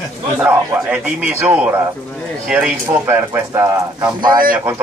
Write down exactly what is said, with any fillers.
No, è di misura, sceriffo, per questa campagna contro